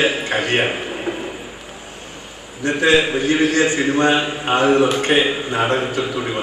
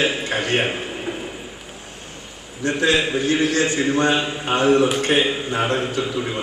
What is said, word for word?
കഴിയാണ്. ഇന്നത്തെ വലിയ വലിയ സിനിമ ആളുകളൊക്കെ നാടകത്തിലൂടെ